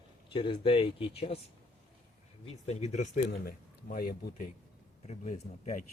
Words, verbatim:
через деякий час відстань від рослинами має бути приблизно п'ять